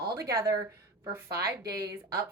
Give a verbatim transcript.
all together for five days up